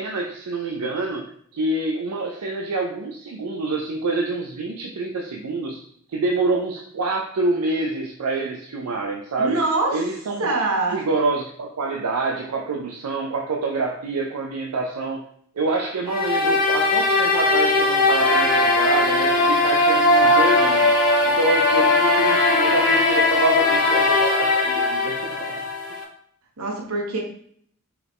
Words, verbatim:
cena, se não me engano, que uma cena de alguns segundos, assim, coisa de uns vinte, trinta segundos, que demorou uns quatro meses para eles filmarem, sabe? Nossa! Eles são rigorosos com a qualidade, com a produção, com a fotografia, com a ambientação. Eu acho que eu não lembro há quanto tempo atrás que eu não estava na Nossa, porque